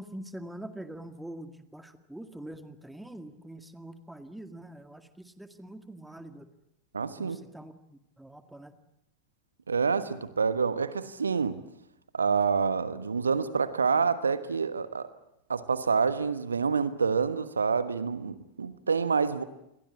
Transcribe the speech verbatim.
fim de semana pegar um voo de baixo custo, ou mesmo um trem, conhecer um outro país, né? Eu acho que isso deve ser muito válido Ah, quando você sim. está na Europa, né? É, se tu pega. É que assim, ah, de uns anos pra cá, até que ah, as passagens vêm aumentando, sabe? Não, não tem mais.